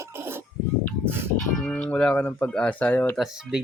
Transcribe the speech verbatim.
Hmm, wala ka ng pag-asa, 'no, tas big